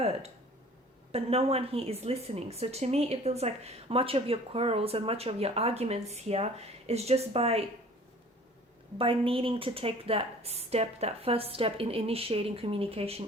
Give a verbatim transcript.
heard, but no one here is listening. So to me, it feels like much of your quarrels and much of your arguments here is just by by needing to take that step, that first step in initiating communication